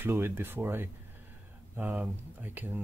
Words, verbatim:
fluid before I um, I can